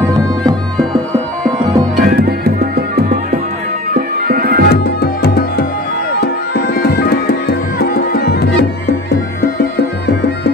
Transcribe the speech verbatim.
(no speech)